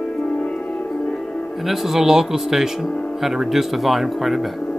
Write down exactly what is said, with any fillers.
And this is a local station, had to reduce the volume quite a bit.